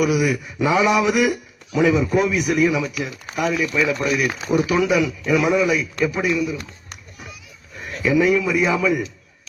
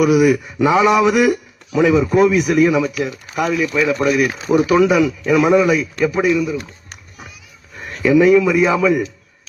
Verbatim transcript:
நாலாவது முனைவர் கோவி செழியன் அமைச்சர் காரிலே பயணப்படுகிறேன். ஒரு தொண்டன் என் மனநிலை எப்படி இருந்திருக்கும்? என்னையும் அறியாமல்